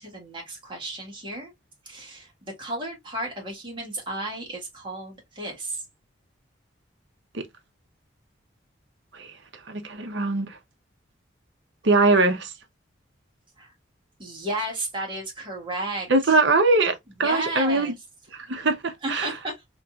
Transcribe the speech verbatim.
to the next question here. The colored part of a human's eye is called this. The... Wait, I don't want to get it wrong. The iris. Yes, that is correct. Is that right? Gosh, yes. I really...